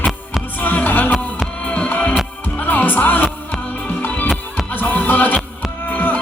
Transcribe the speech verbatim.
(no speech)